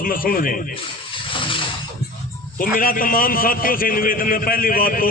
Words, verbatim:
मैं सुन रहे हैं। तो मेरा तमाम साथियों से निवेदन है, पहली बात तो